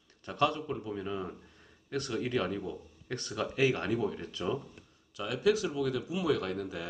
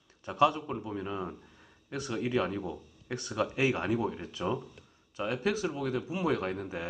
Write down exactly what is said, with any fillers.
자, 가속권을 보면은 x가 일이 아니고 x가 a가 아니고 이랬죠. 자, 에프엑스를 보게 되면 분모에 가 있는데